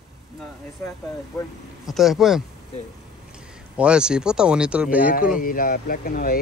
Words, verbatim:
No, esa hasta después. ¿Hasta después? Sí. O sea, sí, pues está bonito el ya, vehículo. Y la placa no va a ir.